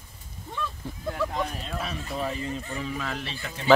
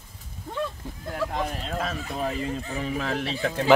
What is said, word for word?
Tanto hay uniforme más lista que